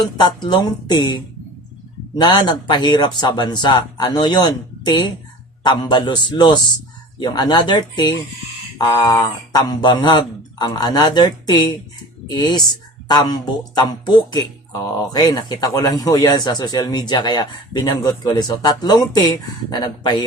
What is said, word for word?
tatlong T na nagpahirap sa bansa. Ano yon? T, tambaluslos. Yung another T, uh, tambangag. Ang another T is tambu, tampuki. Okay, nakita ko lang yun yan sa social media kaya binanggot ko ulit. So, tatlong T na nagpahirap